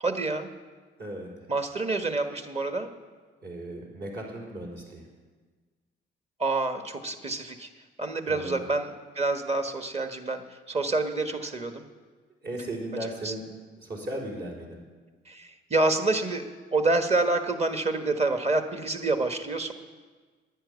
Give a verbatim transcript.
Hadi ya. Evet. Master'ı ne üzerine yapmıştın bu arada? Eee, mekatronik mühendisliği. A! Çok spesifik. Bende biraz uzak. Evet. Ben biraz daha sosyalciyim. Ben sosyal bilgileri çok seviyordum En sevdiğin ders açıkçası. senin sosyal bilgiler miydi? Ya, aslında şimdi o dersle alakalı da, hani, şöyle bir detay var. Hayat bilgisi diye başlıyor.